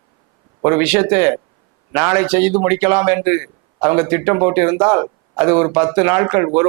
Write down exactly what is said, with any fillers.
ஒரு விஷயத்தை நாளை செய்து முடிக்கலாம் என்று அவங்க திட்டம் போட்டு இருந்தால் அது ஒரு பத்து நாட்கள் ஒரு